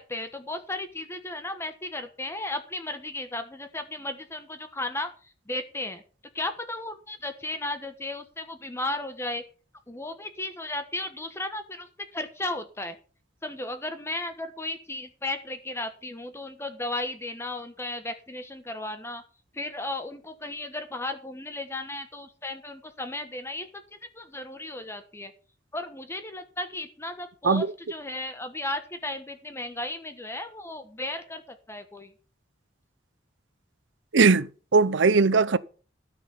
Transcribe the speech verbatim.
सकते हैं। तो बहुत सारी चीजें जो है ना हम ऐसी करते हैं अपनी मर्जी के हिसाब से, जैसे अपनी मर्जी से उनको जो खाना देते हैं, तो क्या पता वो उनको जचे ना जचे, उससे वो बीमार हो जाए, तो वो भी चीज हो जाती है। और दूसरा ना फिर उससे खर्चा होता है। समझो, अगर मैं अगर कोई चीज पेट लेकर आती हूँ तो उनको दवाई देना, उनका वैक्सीनेशन करवाना, फिर अ, उनको कहीं अगर बाहर घूमने ले जाना है तो उस टाइम पे उनको समय देना, ये सब चीजें बहुत जरूरी हो जाती है। और मुझे नहीं लगता कि इतना सब हाँ कॉस्ट जो है अभी आज के टाइम पे इतनी महंगाई में जो है वो बेयर कर सकता है कोई। और भाई इनका खर्च